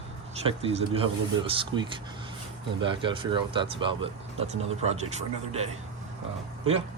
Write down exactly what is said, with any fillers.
check these. They do have a little bit of a squeak in the back. Got to figure out what that's about, but that's another project for another day. Uh, but yeah,